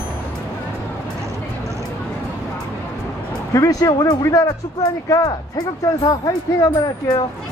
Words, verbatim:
규빈씨, 오늘 우리나라 축구하니까 태극전사 화이팅 한번 할게요.